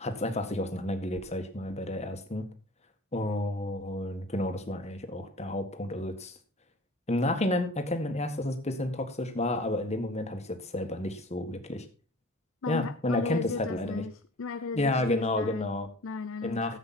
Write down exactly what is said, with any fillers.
hat es einfach sich auseinandergelebt, sage ich mal, bei der ersten. Und genau, das war eigentlich auch der Hauptpunkt. Also jetzt im Nachhinein erkennt man erst, dass es ein bisschen toxisch war, aber in dem Moment habe ich es jetzt selber nicht so wirklich. Man, Ja, man man erkennt es realisiert halt das leider nicht. nicht. Man Ja, realisiert nicht, genau, nein. genau. Nein, nein, Im nein. Nach